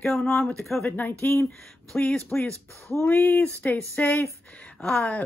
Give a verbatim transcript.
going on with the COVID nineteen. Please, please, please stay safe. Uh,